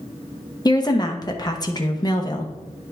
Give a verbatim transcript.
Here's a map that Patsy drew of Millville.